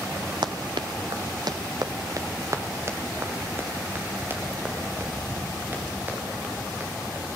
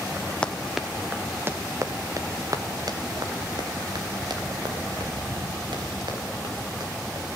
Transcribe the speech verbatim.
(no speech)